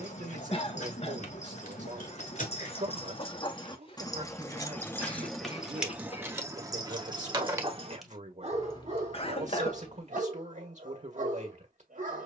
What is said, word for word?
did, because they would have spread it everywhere. All subsequent historians would have related it.